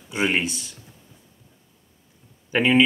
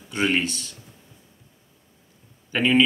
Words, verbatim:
release. Then you need